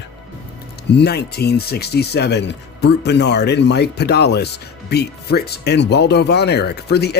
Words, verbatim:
nineteen sixty-seven, Brute Bernard and Mike Pedalis beat Fritz and Waldo Von Erich for the